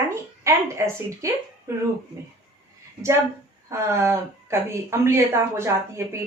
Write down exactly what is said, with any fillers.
यानी एंटासिड के रूप में। जब आ, कभी अम्लीयता हो जाती है पेट